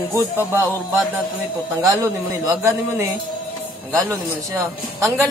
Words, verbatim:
Good pa ba or bad na ito nito? Tanggalon ni mo ni. Luagan ni mo ni. Tanggalon ni mo siya. Tanggal